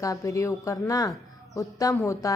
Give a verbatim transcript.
का प्रयोग करना उत्तम होता है।